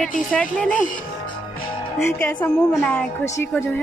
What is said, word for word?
T shirt लेने कैसा मुंह बनाया है खुशी को जो है